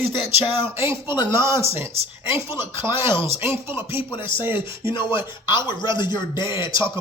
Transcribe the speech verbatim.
that child ain't full of nonsense, ain't full of clowns, ain't full of people that say, you know what, I would rather your dad talk about